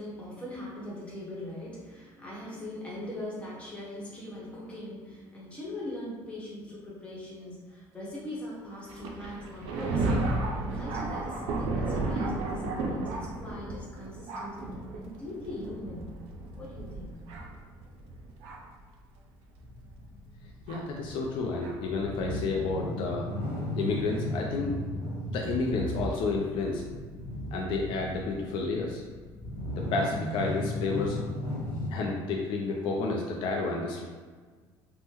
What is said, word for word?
often happens at the table, right? I have seen elders that share history while cooking, and children learn patience through preparations. Recipes are passed through hands, not words. Culture that is sitting recipes with the spoons, it's quiet, it's consistent, and deeply human. What do you think? Yeah, that is so true. And even if I say about the immigrants, I think the immigrants also influence and they add the beautiful layers. The Pacific Islands flavors and they bring the coconuts, the taro and the